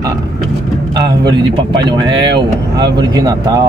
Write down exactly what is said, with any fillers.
a árvore de Papai Noel, árvore de Natal.